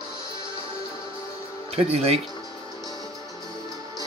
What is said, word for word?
Pity like.